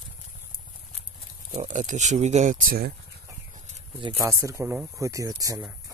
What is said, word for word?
তো এতে সুবিধা হচ্ছে যে গাছের কোনো ক্ষতি হচ্ছে না।